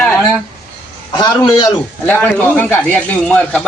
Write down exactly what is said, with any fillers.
હારું નહીં આલું એટલે પણ ચોકન કાઢી આટલી ઉંમર ખબર